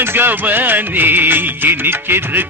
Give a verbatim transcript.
கவனி இனிச்சிருக்கு